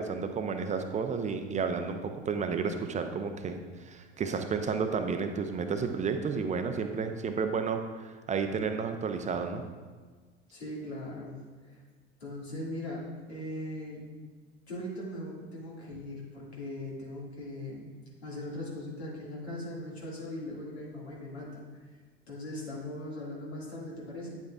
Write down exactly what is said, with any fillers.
pensando como en esas cosas y, y hablando un poco, pues me alegra escuchar como que, que estás pensando también en tus metas y proyectos y bueno, siempre, siempre es bueno ahí tenernos actualizados, ¿no? Sí, claro. Entonces, mira, eh, yo ahorita me tengo que ir porque tengo que hacer otras cositas aquí en la casa, me echo aseo y luego llega mi mamá y me mata. Entonces estamos hablando más tarde, ¿te parece?